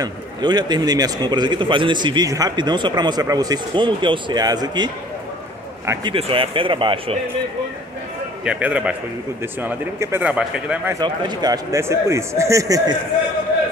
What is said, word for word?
Eu já terminei minhas compras aqui, tô fazendo esse vídeo rapidão só para mostrar para vocês como que é o Ceasa aqui. Aqui, pessoal, é a pedra baixa, ó. Que é a pedra baixa. Pode descer uma ladeira porque é pedra baixa, que a de lá é mais alta que a de cá, acho que deve ser por isso.